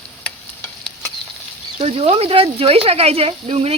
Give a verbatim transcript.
તો જુઓ મિત્રો, જોઈ શકાય છે ડુંગળી